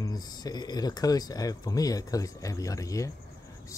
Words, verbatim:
It occurs, for me, it occurs every other year.